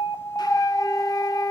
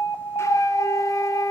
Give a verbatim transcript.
(no speech)